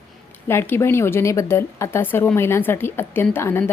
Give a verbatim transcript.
लाडकी बहीण योजनेबद्दल आता सर्व महिलांसाठी अत्यंत आनंद